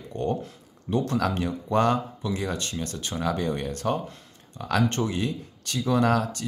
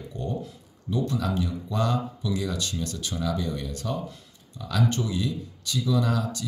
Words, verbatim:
있고 높은 압력과 번개가 치면서 전압에 의해서 안쪽이 찌거나 찌